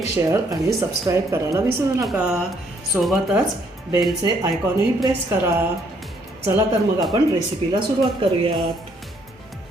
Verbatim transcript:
Share आणि subscribe करायला विसरू नका. सोबतच बेलचे आयकॉनही प्रेस करा. चला तर मग आपण रेसिपीला सुरुवात करूयात.